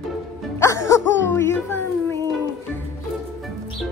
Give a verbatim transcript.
Oh, you found me.